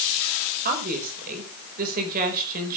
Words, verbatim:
Obviously, the suggestion